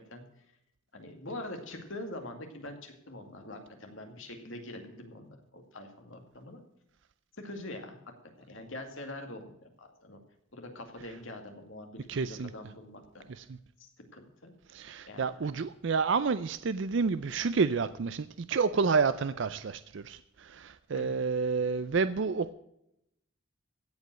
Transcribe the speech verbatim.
hakikaten. Hani bu arada çıktığı zaman da ki ben çıktım onlarla hakikaten. Ben bir şekilde girebildim onlara, o tayfanın ortamına. Sıkıcı ya hakikaten. Yani gelseler de olmuyor bazen. O, burada kafa dengi adamı muhabbet adam bulmakta sıkıntı. Yani... Ya ucu ya ama işte dediğim gibi şu geliyor aklıma. Şimdi iki okul hayatını karşılaştırıyoruz. Ee, ve bu